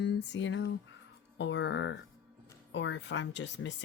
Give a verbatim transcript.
you know, or or if I'm just missing